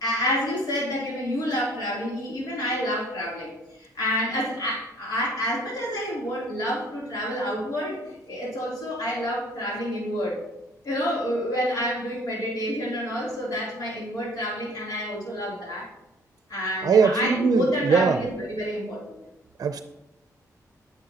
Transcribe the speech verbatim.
A- as you said that you know you love traveling, e- even I love traveling. And as I, I, as much as I would love to travel outward, it's also I love traveling inward. You know, when I'm doing meditation and all, so that's my inward traveling, and I also love that. And I I both absolutely, the traveling yeah, is very very important.